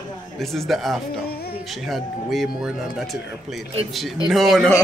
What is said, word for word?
This is the after. She had way more than that in her plate. And she, no, no.